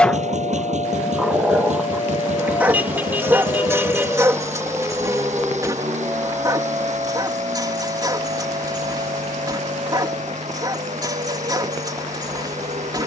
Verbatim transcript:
(no speech)